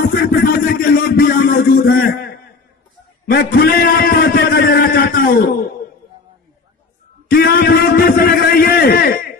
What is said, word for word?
दूसरे प्रशासन के लोग भी यहाँ मौजूद हैं। मैं खुलेआम तौर से कहना चाहता हूं कि आप लोग भी समझ रहिए